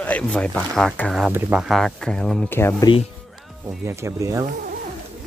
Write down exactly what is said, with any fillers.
Vai, barraca, abre, barraca. Ela não quer abrir. Vamos vir aqui abrir ela.